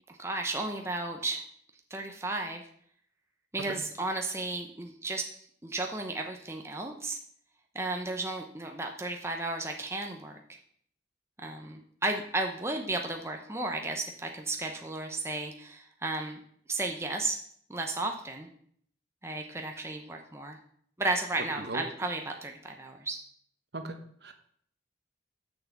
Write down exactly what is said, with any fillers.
Gosh, only about thirty-five Okay. because honestly, n just juggling everything else, um, there's only n about thirty-five hours I can work. Um, I I would be able to work more, I guess, if I could schedule or say, um, say yes less often. I could actually work more. But as of right So now, I'm go probably about thirty-five hours. Okay.